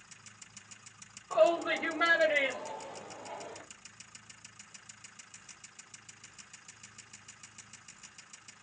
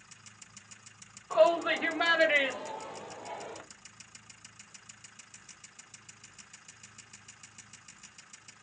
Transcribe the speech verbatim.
Oh, the humanities!